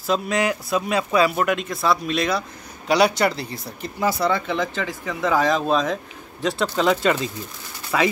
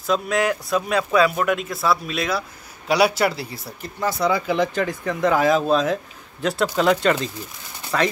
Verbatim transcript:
सब में सब में आपको एम्ब्रॉयडरी के साथ मिलेगा। कलर चार्ट देखिए सर, कितना सारा कलर चार्ट इसके अंदर आया हुआ है। जस्ट अब कलर चार्ट देखिए, साइज